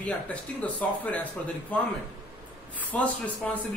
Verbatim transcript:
We are testing the software as per the requirement. First responsibility